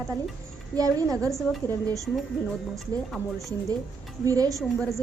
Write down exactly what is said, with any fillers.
आली। यावेळी नगरसेवक किरण देशमुख, विनोद भोसले, अमोल शिंदे, वीरेश उंबरजे,